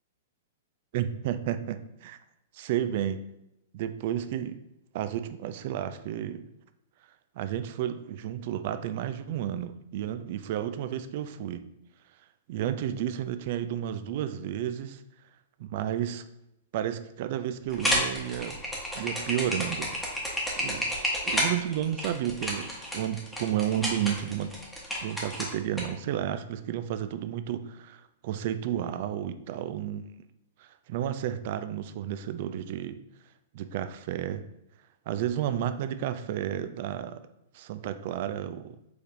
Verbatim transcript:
Sei bem. Depois que as últimas, sei lá, acho que a gente foi junto lá tem mais de um ano. E, an- e foi a última vez que eu fui. E antes disso eu ainda tinha ido umas duas vezes, mas parece que cada vez que eu ia, ia, ia piorando. O, o fornecedor não sabia o que, o am- como é um ambiente de uma, de uma cafeteria, não. Sei lá, acho que eles queriam fazer tudo muito conceitual e tal. Não, não acertaram nos fornecedores de, de café. Às vezes uma máquina de café da Santa Clara,